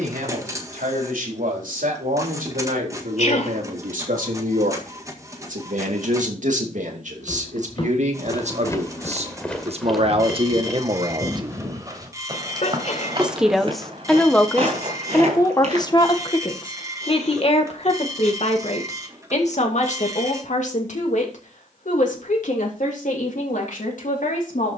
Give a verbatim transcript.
Hamilton, tired as she was, sat long into the night with her little family discussing New York, its advantages and disadvantages, its beauty and its ugliness, its morality and immorality. Mosquitoes, and the locusts, and a full orchestra of crickets made the air perfectly vibrate, insomuch that old Parson Too-Whit, who was preaching a Thursday evening lecture to a very small